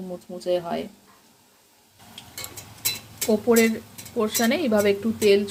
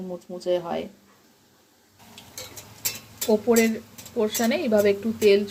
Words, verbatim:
মুচমুচে হয়। ওপরের পোর্শনে এইভাবে একটু তেল